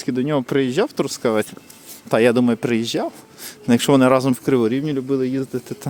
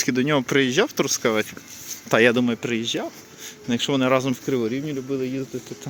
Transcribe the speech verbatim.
До нього приїжджав Трускавець? Та я думаю, приїжджав. Якщо вони разом в Криворівні любили їздити, то